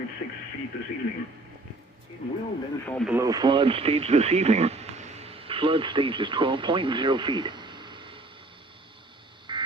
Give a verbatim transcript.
six feet this evening. It will then fall below flood stage this evening. Flood stage is twelve point zero feet.